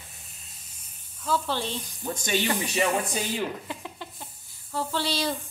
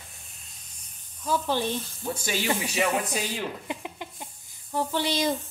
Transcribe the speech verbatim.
Hopefully. What say you, Michelle? What say you? Hopefully you